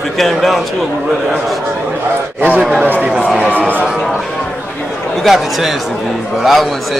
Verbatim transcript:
If it came down to it, we really answered. Is it the best defense in the S E C? We got the chance to be, but I wouldn't say